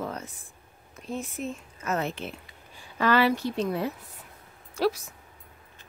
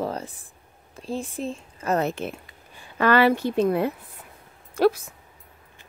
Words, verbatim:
gloss. Can you see? I like it. I'm keeping this. Oops.